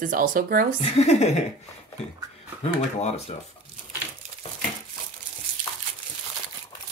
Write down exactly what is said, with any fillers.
is also gross. I don't like a lot of stuff.